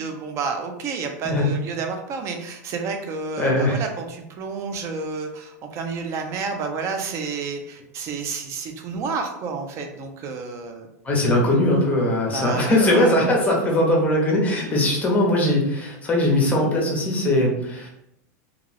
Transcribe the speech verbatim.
Heu, bon, bah, OK, il y a pas de lieu d'avoir peur, mais c'est vrai que, Ouais, bah, ouais. voilà, quand tu plonges, heu, en plein milieu de la mer, bah, voilà, c'est c'est c'est c'est tout noir, quoi, en fait, donc heu Ouais, c'est l'inconnu un peu, heu, ça bah, ouais, c'est ouais, vrai, ouais. ça ça représente un peu l'inconnu et c'est justement, moi, j'ai c'est vrai que j'ai mis ça en place aussi, c'est